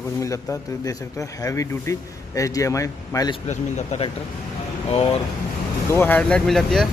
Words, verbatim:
कुछ मिल जाता है। तो देख सकते हो heavy duty H D M आई माइलेज प्लस मिल जाता है ट्रैक्टर। और दो हेडलाइट मिल जाती है